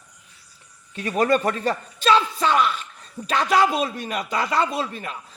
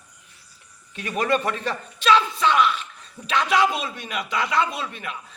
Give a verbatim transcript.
কিছু বলবে ফটিকদা? চাপ সারা, দাদা বলবি না, দাদা বলবি না।